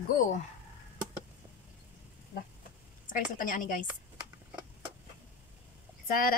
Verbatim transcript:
Go! Lah, sa resulta niya ani guys. Tada!